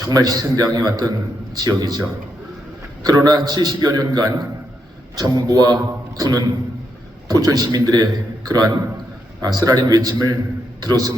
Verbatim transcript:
정말 희생당해 왔던 지역이죠. 그러나 칠십여 년간 정부와 군은 포천 시민들의 그러한 쓰라린 외침을 들었습니다.